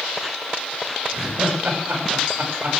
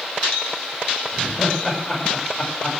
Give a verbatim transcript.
(no speech)